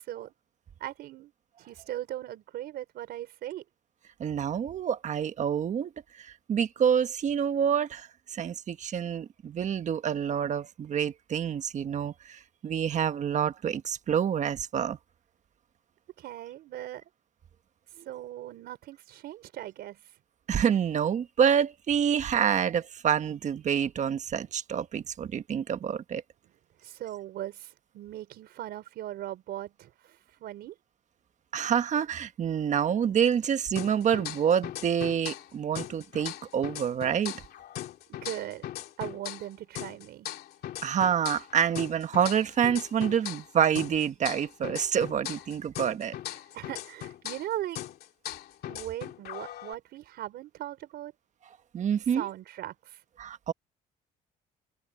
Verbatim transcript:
So I think you still don't agree with what I say. Now I won't, because you know what? Science fiction will do a lot of great things, you know. We have a lot to explore as well. Okay, but so nothing's changed, I guess. No, but we had a fun debate on such topics. What do you think about it? So was making fun of your robot funny? Haha, now they'll just remember what they want to take over, right? Good. I want them to try me. Ha, and even horror fans wonder why they die first. What do you think about it? You know, like, wait, what, what we haven't talked about? Mm-hmm. Soundtracks.